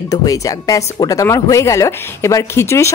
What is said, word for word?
হয়ে যাক। ব্যাস, ওটা তো আমার হয়ে গেল। এবার খিচুড়ি